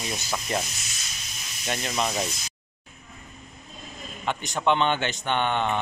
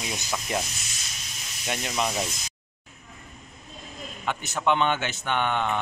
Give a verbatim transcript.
yung sakyan. Yan yun mga guys. At isa pa mga guys na